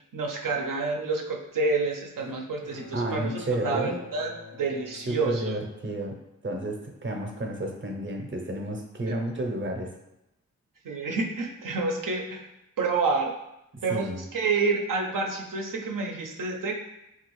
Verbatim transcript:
nos cargan los cócteles, están más fuertecitos para Ay, nosotros, la chévere. verdad, Súper delicioso. divertido. Entonces quedamos con esas pendientes. Tenemos que ir a muchos lugares. Sí, tenemos que probar. Tenemos Sí. que ir al barcito este que me dijiste de té.